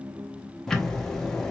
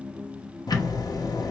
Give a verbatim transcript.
(no speech)